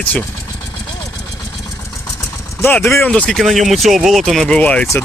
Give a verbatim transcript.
Так, да, диви, он, скільки на ньому цього болота набивається.